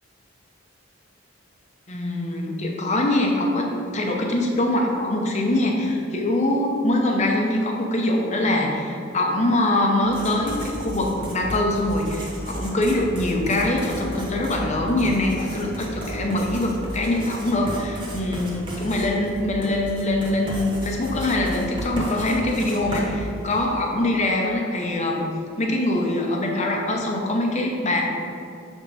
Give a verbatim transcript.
Ừm, kiểu, có nha, có có thay đổi cái chính sách đối ngoại của ổng một xíu nha. Kiểu, mới gần đây giống như có một cái vụ đó là ổng, ơ, mới tới cái khu vực NATO xong rồi ổng ký được nhiều cái thỏa thuận kinh tế rất là lớn nha, mang lại cái lợi ích cho cả Mỹ và của cá nhân ổng nữa. Ừm, kiểu, mày lên mình lên lên lên Facebook á hay là lên TikTok mà có thấy mấy cái video mà có ổng đi ra với lại, ờ, mấy cái người ở bên Ả Rập á, xong rồi có mấy cái bà